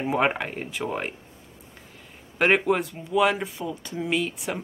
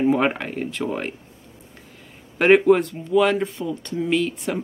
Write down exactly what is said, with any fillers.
and what I enjoy. But it was wonderful to meet some